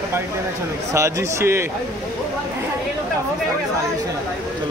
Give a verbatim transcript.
साजिश